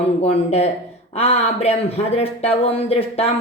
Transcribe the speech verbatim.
കൊണ്ട് ആ ബ്രഹ്മദൃഷ്ടവും ദൃഷ്ടം